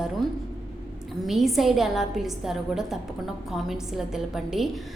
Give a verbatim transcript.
మీ side ఎలా పిలుస్తారో కూడా తప్పకుండా కామెంట్స్లో తెలపండి.